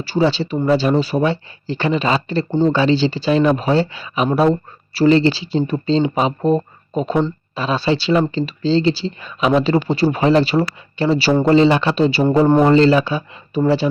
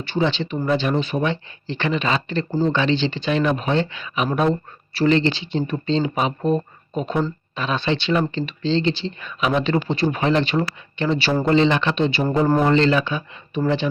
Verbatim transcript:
প্রচুর আছে, তোমরা জানো সবাই। এখানে রাত্রে কোনো গাড়ি যেতে চায় না ভয়ে, আমরাও চলে গেছি, কিন্তু ট্রেন পাবো কখন তার আশায় ছিলাম, কিন্তু পেয়ে গেছি। আমাদেরও প্রচুর ভয় লাগছিল, কেন জঙ্গল এলাকা, তো জঙ্গলমহল এলাকা তোমরা জানো।